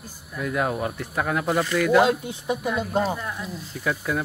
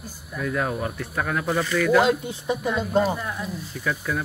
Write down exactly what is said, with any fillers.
Artista. Ay daw, artista ka na pala, Frida. Oo, artista talaga. Sikat ka na.